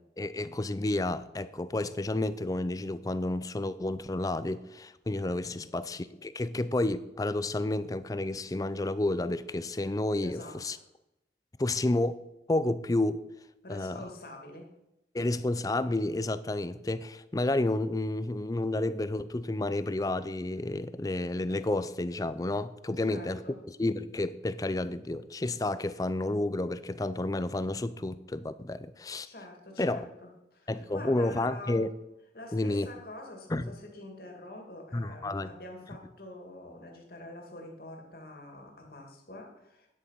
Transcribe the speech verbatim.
e, e così via. Ecco, poi specialmente come dici tu, quando non sono controllati, quindi sono questi spazi che, che- che poi paradossalmente è un cane che si mangia la coda, perché se noi fossi- Esatto, fossimo poco più eh, responsabili, esattamente, magari non, non darebbero tutto in mano ai privati eh, le, le- le coste, diciamo, no? Che ovviamente alcuni certo. sì, perché per carità di Dio ci sta che fanno lucro, perché tanto ormai lo fanno su tutto e va bene. Certo, Però, ecco, uno lo fa Guarda, la, anche... Dimmi. stessa cosa, scusa se ti interrompo, No, vai. ehm, abbiamo fatto una gitarella fuori porta a Pasqua